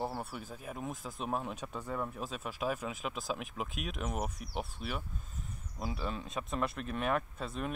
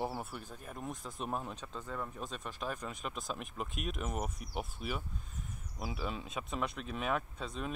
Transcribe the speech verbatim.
auch immer früher gesagt, ja, du musst das so machen, und ich habe das selber mich auch sehr versteift, und ich glaube, das hat mich blockiert irgendwo auch, auch früher. Und ähm, ich habe zum Beispiel gemerkt, persönlich,